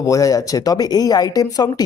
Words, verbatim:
বোঝা যাচ্ছে। তবে এই আইটেম সংটি